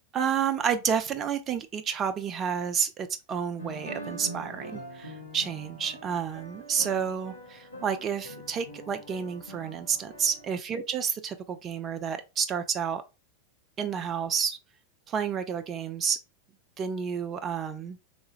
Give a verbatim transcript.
Um, I definitely think each hobby has its own way of inspiring change. Um, so, like, if take like gaming for an instance, if you're just the typical gamer that starts out in the house playing regular games, then you um,